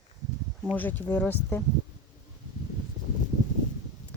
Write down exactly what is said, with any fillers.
можуть вирости.